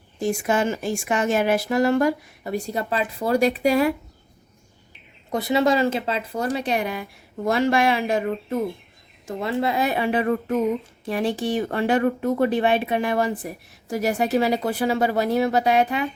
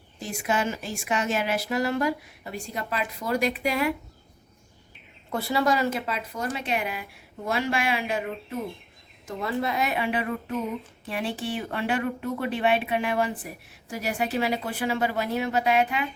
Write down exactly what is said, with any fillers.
तो इसका इसका आ गया रैशनल नंबर। अब इसी का पार्ट फोर देखते हैं। क्वेश्चन नंबर वन के पार्ट फोर में कह रहा है one by under root two. तो one by under root two यानी कि अंडर रूट टू को डिवाइड करना है वन से। तो जैसा कि मैंने क्वेश्चन नंबर वन ही में बताया था